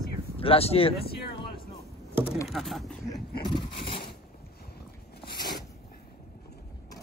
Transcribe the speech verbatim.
year. Last year. This year, a lot of snow.